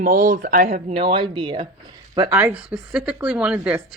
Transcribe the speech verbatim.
Molds, I have no idea, but I specifically wanted this